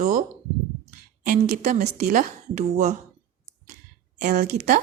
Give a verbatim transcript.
So, N kita mestilah dua. L kita